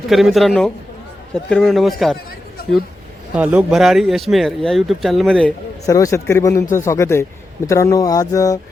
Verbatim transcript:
शेतकरी मित्रांनो शेतकरी मित्रांनो नमस्कार. यू हां लोक भरारी यशमेर या यूट्यूब चॅनलमध्ये सर्व शेतकरी बंधूंचं स्वागत आहे. मित्रांनो आज